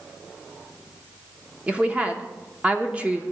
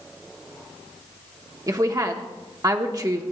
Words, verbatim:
If we had, I would choose